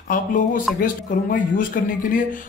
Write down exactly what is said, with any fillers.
आप लोगों को सजेस्ट करूंगा यूज करने के लिए।